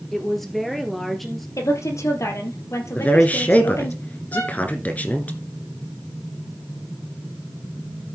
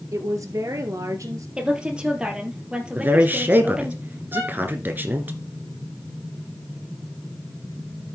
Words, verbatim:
It was very large and... It looked into a garden, whence the very shape of it is a contradiction in